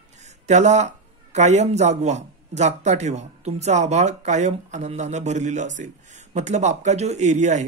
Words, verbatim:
त्याला कायम जागवा, जागता ठेवा. तुमचं आभाळ कायम आनंदानं भरलेलं असेल. मतलब आपका जो एरिया है